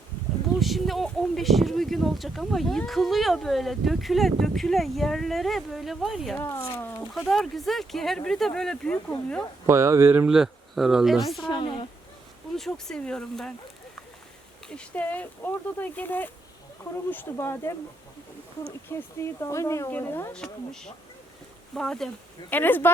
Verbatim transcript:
Bu şimdi on beş yirmi gün olacak ama ha. yıkılıyor böyle, döküle döküle yerlere böyle var ya, ya. O kadar güzel ki her biri de böyle büyük oluyor. Bayağı verimli herhalde. Efsane. Bunu çok seviyorum ben. İşte orada da gene kurumuştu badem. Kuru, kestiği daldan gene çıkmış badem. Enes